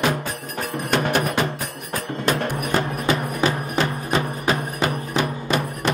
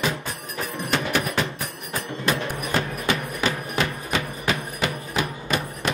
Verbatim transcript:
(no speech)